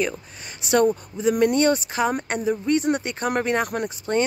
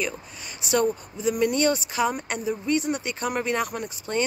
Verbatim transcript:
you. So the Minios come, and the reason that they come, Rabbi Nachman explains,